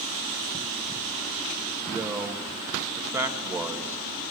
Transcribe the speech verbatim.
No, the fact was,